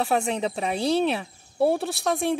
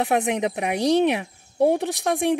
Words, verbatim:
Da Fazenda Prainha, outros fazendeiros